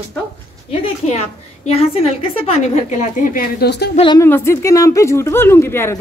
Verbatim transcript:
दोस्तों ये देखिए आप, यहाँ से नलके से पानी भर के लाते हैं प्यारे दोस्तों। भला मैं मस्जिद के नाम पे झूठ बोलूंगी प्यारे दोस्तों?